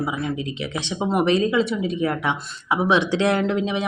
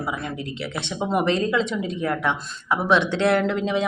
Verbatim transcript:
പറഞ്ഞുകൊണ്ടിരിക്കുക. കേശപ്പം മൊബൈലിൽ കളിച്ചുകൊണ്ടിരിക്കുക കേട്ടോ. അപ്പോൾ ബർത്ത്ഡേ ആയതുകൊണ്ട് പിന്നെ